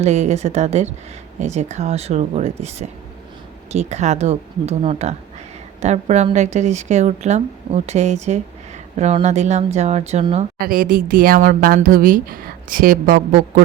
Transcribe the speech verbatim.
লেগে গেছে তাদের, এই যে খাওয়া শুরু করে দিছে। কি খাদক দুনোটা। তারপর আমরা একটা রিক্সায় উঠলাম, উঠে এই যে রওনা দিলাম যাওয়ার জন্য। আর এদিক দিয়ে আমার বান্ধবী সে বক বক